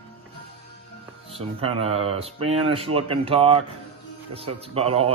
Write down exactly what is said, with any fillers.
some kind of Spanish looking talk. Guess that's about all